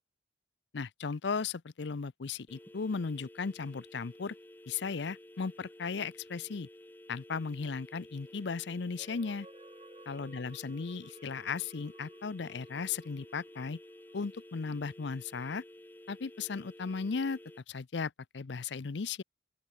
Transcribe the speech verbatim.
Nah, contoh seperti lomba puisi itu menunjukkan campur-campur bisa ya memperkaya ekspresi tanpa menghilangkan inti bahasa Indonesianya. Kalau dalam seni, istilah asing atau daerah sering dipakai untuk menambah nuansa, tapi pesan utamanya tetap saja pakai bahasa Indonesia.